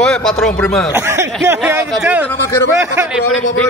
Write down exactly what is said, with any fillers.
Oye, patrón, primero. No, no, no,